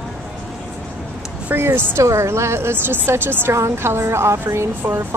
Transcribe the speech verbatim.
for your store. It's just such a strong color offering for fall.